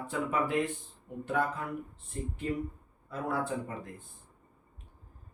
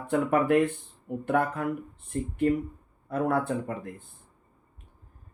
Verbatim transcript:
Himachal Pradesh, Uttarakhand, Sikkim, Arunachal Pradesh.